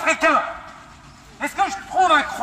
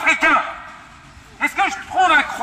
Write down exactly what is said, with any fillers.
Africain. Est-ce que je trouve incroyable